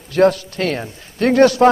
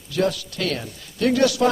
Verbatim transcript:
just ten. If you can just find